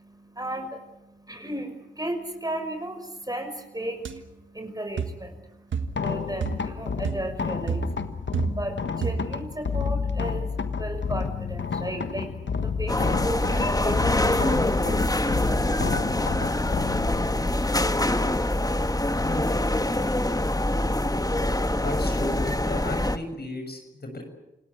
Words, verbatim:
And kids can, you know, sense fake encouragement more than, you know, adults realize. But genuine support is build confidence, right? Like the basic That's true. Empathy creates the